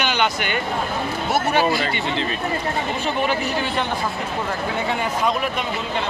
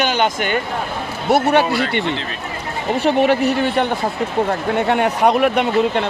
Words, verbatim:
Channel আছে বগুড়া কৃষি TV, অবশ্যই বগুড়া কৃষি টিভি চ্যানেলটা সাবস্ক্রাইব করে রাখবেন। এখানে ছাগলের দামে গরু কেনা